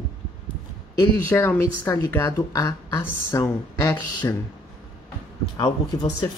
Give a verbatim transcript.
ele geralmente está ligado à ação, action. Algo que você